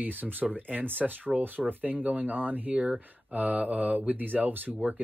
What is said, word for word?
some sort of ancestral sort of thing going on here uh, uh, with these elves who work in